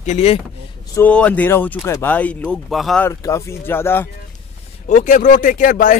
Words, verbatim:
के लिए। सो अंधेरा हो चुका है भाई, लोग बाहर काफी ज्यादा। Okay bro, take care, bye.